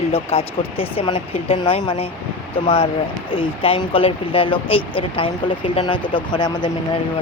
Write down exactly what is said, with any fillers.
লোক কাজ করতে এসছে, মানে ফিল্টার নয়, মানে তোমার ওই টাইম কলের ফিল্টার লোক, এই এটা টাইম কলের ফিল্টার নয় তো, এটা ঘরে আমাদের মিনারেল